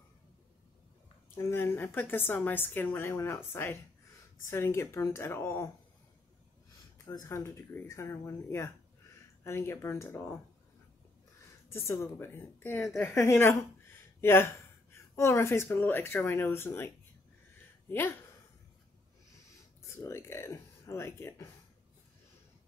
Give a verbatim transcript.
And then I put this on my skin when I went outside, so I didn't get burnt at all. It was one hundred degrees, one hundred one, yeah. I didn't get burnt at all. Just a little bit there, there, you know. Yeah. All over my face, but a little extra on my nose, and like, yeah. It's really good. I like it.